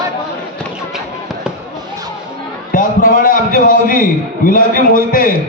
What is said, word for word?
त्याचप्रमाणे आमचे भाऊजी विलासजी मोहिते